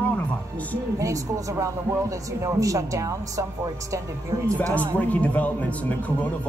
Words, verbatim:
Coronavirus. Many schools around the world, as you know, have shut down, some for extended periods of time. Fast-breaking developments in the coronavirus.